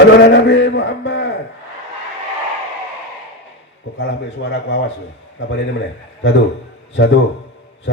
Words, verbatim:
Aduh Nabi Muhammad. Kok kalah be suara ku awas ya. Kapan ini meneh? Satu, satu.